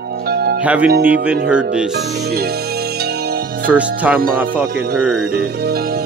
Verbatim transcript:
Haven't even heard this shit. First time I fucking heard it.